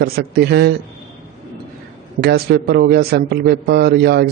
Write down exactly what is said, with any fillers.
कर सकते हैं। गैस पेपर हो गया, सैंपल पेपर या